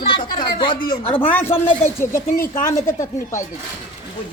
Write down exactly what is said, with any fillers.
अरे भाई हम नहीं दै छियै, जितनी काम हेतै ततनी पाइ दै छियै।